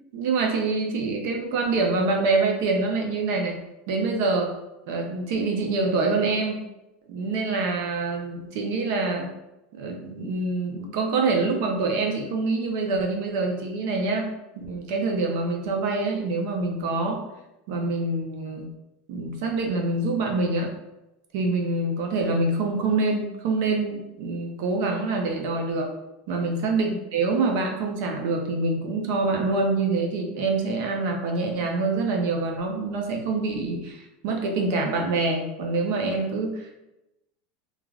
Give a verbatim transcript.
Nhưng mà chị chị cái quan điểm mà bạn bè vay tiền nó lại như này này. Đến bây giờ ờ, chị thì chị nhiều tuổi hơn em, nên là chị nghĩ là ờ, ừm, có có thể là lúc bằng tuổi em chị không nghĩ như bây giờ, nhưng bây giờ thì chị nghĩ này nhá. Ừm, cái thời điểm mà mình cho vay ấy, nếu mà mình có và mình ừ, xác định là mình giúp bạn mình á, thì mình có thể là mình không không nên không nên ừm, cố gắng là để đòi được, mà mình xác định nếu mà bạn không trả được thì mình cũng cho bạn luôn, như thế thì em sẽ an lạc và nhẹ nhàng hơn rất là nhiều, và nó nó sẽ không bị mất cái tình cảm bạn bè. Còn nếu mà em cứ